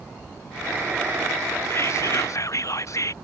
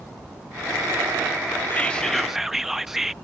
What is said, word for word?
Make the very lively.